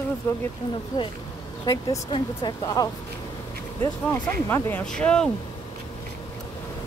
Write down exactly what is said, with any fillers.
Let's go get them to put, take this screen protector off this phone. Send me my damn shoe.